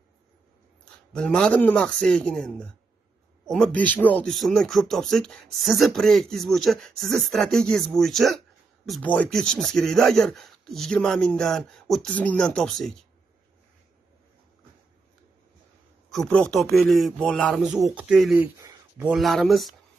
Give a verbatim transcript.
Bilmadim nima qilsa ekan endi. Ama besh ming olti yuz so'mdan ko'p topsak, sizni proyektingiz bo'yicha, sizni strategiyangiz bo'yicha biz boyib ketishimiz kerak-da, agar yigirma mingdan, o'ttiz mingdan topsak. Ko'proq topaylik, bolalarimizni o'qitaylik, bolalarimiz